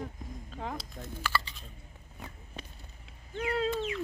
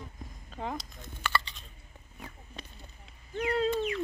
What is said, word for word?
Có.